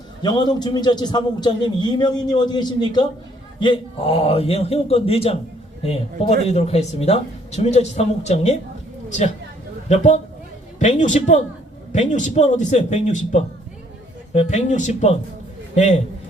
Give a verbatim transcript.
영화동 주민자치 사무국장님 이명희님 어디 계십니까? 예, 아, 예, 회원권 네 장 예, 뽑아드리도록 하겠습니다. 주민자치 사무국장님. 자, 몇 번? 백육십 번. 백육십 번 어디 있어요? 백육십 번. 예, 백육십 번. 예.